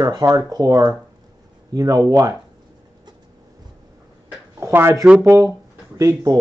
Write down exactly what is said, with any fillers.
hardcore, you know what. Quadruple, big boy.